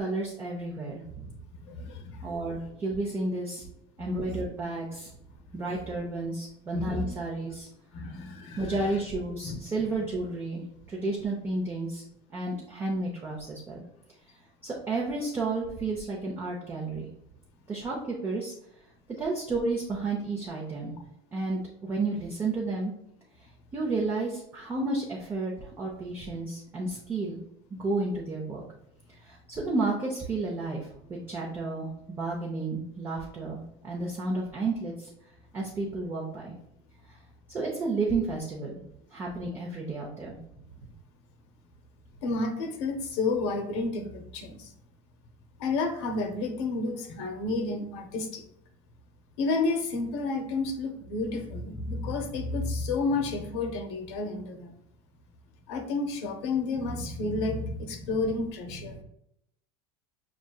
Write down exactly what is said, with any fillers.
colors everywhere, or you'll be seeing this embroidered bags, bright turbans, bandhani saris, mujari shoes, silver jewelry, traditional paintings, and handmade crafts as well. So every stall feels like an art gallery. The shopkeepers, they tell stories behind each item, and when you listen to them, you realize how much effort or patience and skill go into their work. So the markets feel alive with chatter, bargaining, laughter, and the sound of anklets as people walk by. So it's a living festival happening every day out there. The markets look so vibrant in pictures. I love how everything looks handmade and artistic. Even these simple items look beautiful because they put so much effort and detail into them. I think shopping there must feel like exploring treasure.